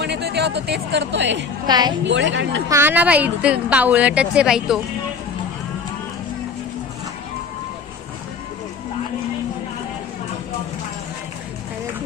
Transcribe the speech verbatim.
पण येतोय तेव्हा तो तेच करतोय काय गोळे काढणं. हा ना बाई बावळटच आहे बाई तो.